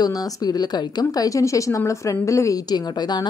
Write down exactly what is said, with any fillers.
ഒന്ന് സ്പീഡിൽ കഴിക്കും. കഴിച്ചതിന് ശേഷം നമ്മൾ ഫ്രണ്ടിൽ വെയിറ്റ് ചെയ്യും കേട്ടോ. ഇതാണ്